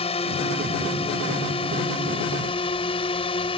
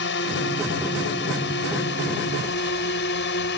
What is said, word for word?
(no speech)